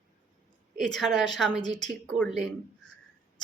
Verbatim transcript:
এছাড়া স্বামীজি ঠিক করলেন